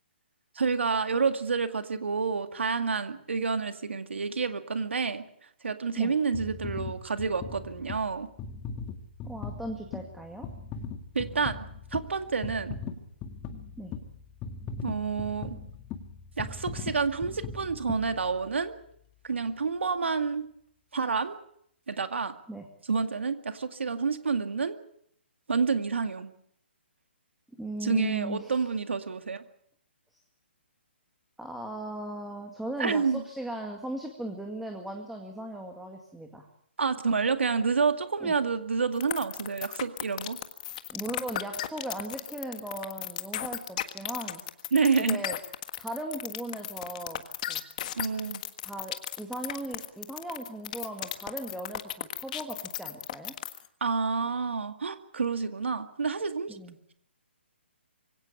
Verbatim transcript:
저희가 여러 주제를 가지고 다양한 의견을 지금 이제 얘기해 볼 건데, 제가 좀 네. 재밌는 주제들로 가지고 왔거든요. 어, 어떤 주제일까요? 일단, 첫 번째는, 네. 어, 약속 시간 삼십 분 전에 나오는 그냥 평범한 사람에다가, 네. 두 번째는 약속 시간 삼십 분 늦는 완전 이상형 중에 음, 어떤 분이 더 좋으세요? 아, 저는 약속 시간 삼십 분 늦는 완전 이상형으로 하겠습니다. 아, 정말요? 그냥 늦어, 네. 조금이라도 늦어도 상관없으세요? 약속 이런 거? 물론 약속을 안 지키는 건 용서할 수 없지만, 네. 그게 다른 부분에서, 그, 음, 다 이상형, 이상형 정도라면 다른 면에서 다 커버가 되지 않을까요? 아, 헉, 그러시구나. 근데 사실 삼십, 음.